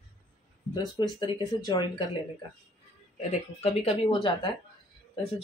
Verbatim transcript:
तो इसको इस तरीके से जॉइन कर लेने का। ये देखो कभी कभी हो जाता है तो ऐसे